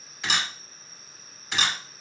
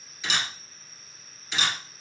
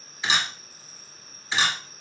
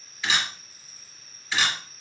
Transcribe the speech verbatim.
(no speech)